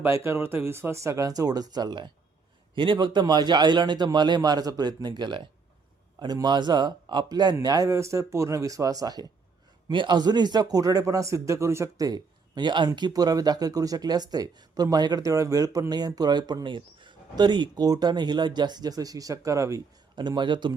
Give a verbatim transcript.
बायकांवरचा विश्वास सगळ्यांचा उडत चालला आहे. हिने फक्त माझ्या आईला नाही तर मलाही मारायचा प्रयत्न केला आहे आणि माझा आपल्या न्यायव्यवस्थेवर पूर्ण विश्वास आहे. मी अजूनही हिचा खोटाडेपणा सिद्ध करू शकते, म्हणजे आणखी पुरावे दाखल करू शकले असते, पण माझ्याकडे तेवढा वेळ पण नाही आणि पुरावे पण नाही आहेत. तरी कोर्टाने हिला जास्तीत जास्त शिक्षा करावी आणि माझ्या तुम